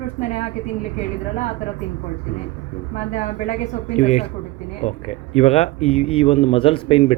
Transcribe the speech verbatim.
Fruits ನೆನೆ ಹಾಕಿ ತಿನ್ಲಿಕ್ಕೆ ಹೇಳಿದ್ರಲ್ಲ ಆ ಥರ ತಿನ್ಕೊಳ್ತೀನಿ. ಮತ್ತೆ ಬೆಳಗ್ಗೆ ಸೊಪ್ಪಿನ ರಸ ಕುಡಿತೀನಿ. ಓಕೆ, ಇವಾಗ ಈ ಈ ಒಂದು ಮಸಲ್ಸ್ ಪೈನ್